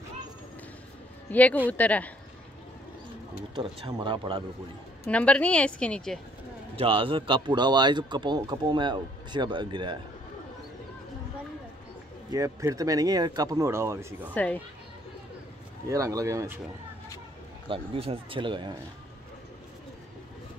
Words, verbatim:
ये कबूतर है, कबूतर अच्छा मरा पड़ा बिल्कुल, नंबर नहीं है इसके नीचे। जहाज कप उड़ा हुआ है, जो कपों कपों में किसी का गिरा है, ये फिरते में नहीं है, कप में उड़ा हुआ किसी का। सही। ये रंग लगे हुए इसका, रंग भी उसने अच्छे लगाए हुए हैं।